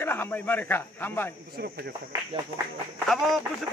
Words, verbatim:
Hammai mereka, hammai busuk. Apa busuk?